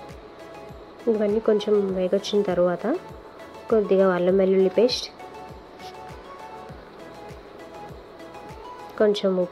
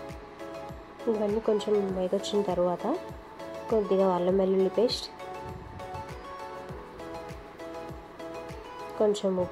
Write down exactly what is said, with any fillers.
ఇవన్నీ కొంచెం వేగొచ్చిన తర్వాత కొద్దిగా అల్లం వెల్లుల్లి పేస్ట్, కొంచెం